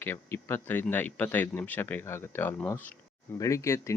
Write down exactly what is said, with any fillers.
ಇಪ್ಪತ್ತರಿಂದ ಇಪ್ಪತ್ತೈದು ನಿಮಿಷ ಬೇಕಾಗುತ್ತೆ ಆಲ್ಮೋಸ್ಟ್. ಬೆಳಿಗ್ಗೆ ತಿಂಡಿ